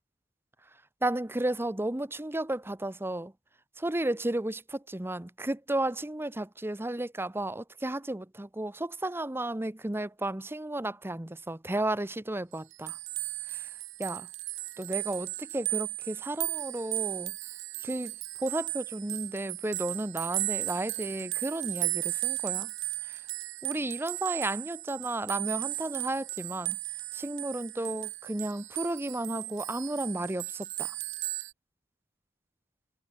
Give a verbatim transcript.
나는 그래서 너무 충격을 받아서 소리를 지르고 싶었지만 그 또한 식물 잡지에 살릴까 봐 어떻게 하지 못하고 속상한 마음에 그날 밤 식물 앞에 앉아서 대화를 시도해 보았다. 야, 너 내가 어떻게 그렇게 사랑으로 그 보살펴 줬는데 왜 너는 나한테 나에 대해 그런 이야기를 쓴 거야? 우리 이런 사이 아니었잖아 라며 한탄을 하였지만 식물은 또 그냥 푸르기만 하고 아무런 말이 없었다.